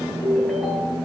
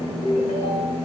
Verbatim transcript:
(no speech)